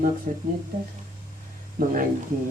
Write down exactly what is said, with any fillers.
Maksudnya teh mengaji